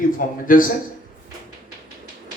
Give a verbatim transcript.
form में, जैसे